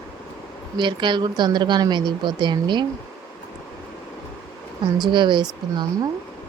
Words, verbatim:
బీరకాయలు కూడా తొందరగానే మెదిగిపోతాయండి. మంచిగా వేసుకుందాము.